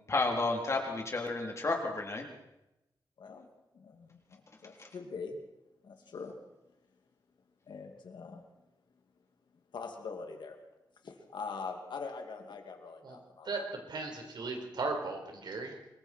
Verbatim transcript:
piled on top of each other in the truck overnight. Well, that could be. That's true. And uh, possibility there. Uh, I, don't, I, got, I got really. Well, that depends if you leave the tarp open, Gary.